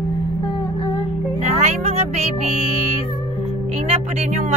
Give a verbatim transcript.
Na hi mga babies. Ingna po din yung